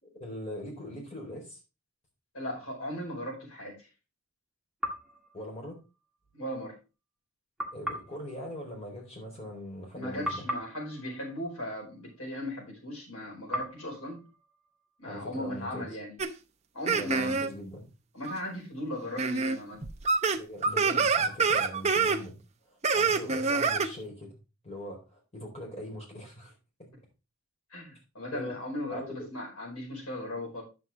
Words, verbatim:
ال- ليك ليك في القلقاس؟ لا، خ- عمري ما جربته في حياتي. ولا مرة؟ ولا مرة. كره يعني ولا ما جاتش مثلا حاجة ما جاتش، مناسبة؟ ما حدش بيحبه، فبالتالي انا ما حبيتهوش، ما ما جربتوش اصلا. ما على عمره فكرة ما اتعمل ممتاز. يعني. عمري لا لا ما ممتاز جدا. عامة عندي فضول اجربه جدا عامة. بج- بجد على فكرة يعني بتدمر. عارف القلقاس عامل زي الشاي كده، اللي هو يفك لك أي مشكلة. عامة هو عمري ما جربته، بس عامل ما عنديش مشكلة اجربه خالص.